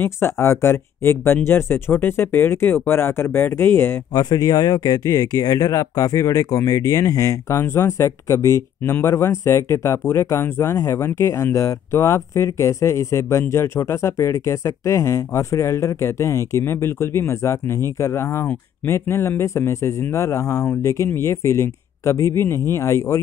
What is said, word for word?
Phoenix आकर एक बंजर से छोटे से पेड़ के ऊपर आकर बैठ गई है और फिर यायो कहती है कि एल्डर आप काफी बड़े कॉमेडियन हैं, कांजुआन सेक्ट कभी नंबर वन सेक्ट था पूरे कांजुआन हेवन के अंदर, तो आप फिर कैसे इसे बंजर छोटा सा पेड़ कह सकते हैं। और फिर एल्डर कहते हैं कि मैं बिल्कुल भी मजाक नहीं कर रहा हूँ, मैं इतने लंबे समय से जिंदा रहा हूँ लेकिन ये फीलिंग कभी भी नहीं आई और